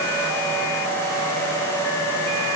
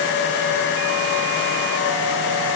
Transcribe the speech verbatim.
(no speech)